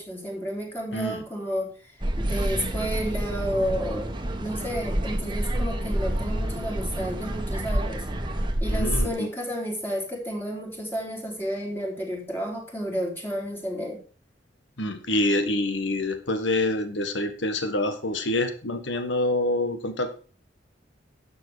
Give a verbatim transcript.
Yo siempre me he cambiado Mm. como de escuela o no sé, entonces como que no tengo muchas amistades de muchos años. Y las Mm, únicas amistades que tengo de muchos años ha sido de mi anterior trabajo que duré ocho años en él. mm. Y, y después de, de salirte de ese trabajo, ¿sigues manteniendo contacto?